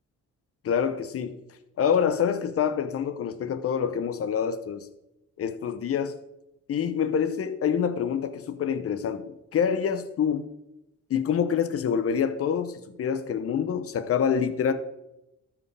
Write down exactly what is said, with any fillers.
Claro que sí. Ahora, ¿sabes que estaba pensando con respecto a todo lo que hemos hablado estos, estos días? Y me parece, hay una pregunta que es súper interesante. ¿Qué harías tú y cómo crees que se volvería todo si supieras que el mundo se acaba literal?